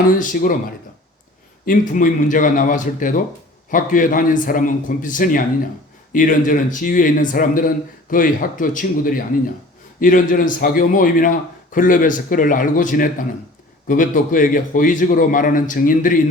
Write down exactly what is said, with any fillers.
하는 식으로 말이다. 인품의 문제가 나왔을 때도 학교에 다닌 사람은 콤피슨이 아니냐, 이런저런 지위에 있는 사람들은 거의 학교 친구들이 아니냐, 이런저런 사교 모임이나 클럽에서 그를 알고 지냈다는, 그것도 그에게 호의적으로 말하는 증인들이 있는